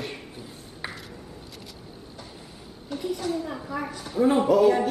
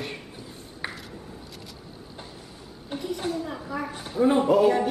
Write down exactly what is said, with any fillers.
I think someone got a car. Oh no. Uh-oh.